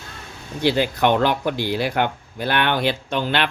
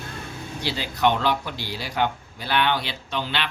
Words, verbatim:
ที่ได้เข่าล็อกก็ดีเลยครับเวลาเอาเห็ดต้องนับ